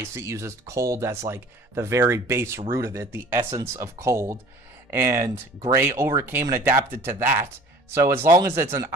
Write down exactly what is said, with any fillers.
It uses cold as like the very base root of it, the essence of cold, and Gray overcame and adapted to that. So as long as it's an